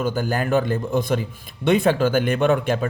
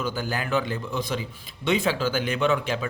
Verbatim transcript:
होता है लैंड और लेबर, ओ सॉरी दो ही फैक्टर होता है लेबर और कैपिटल।